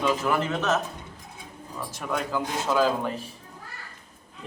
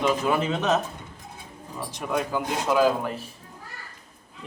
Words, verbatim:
জোড়া নিবে না, বাচ্চাটা এখান থেকে সরাই বলাই।